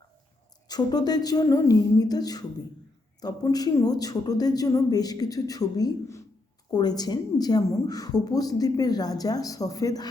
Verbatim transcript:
ছোটদের জন্য নির্মিত ছবি। তপন সিংহ ছোটদের জন্য বেশ কিছু ছবি করেছেন, যেমন সবুজ দ্বীপের রাজা, সফেদ